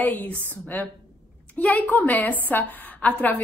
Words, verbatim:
É isso, né? E aí começa a travessia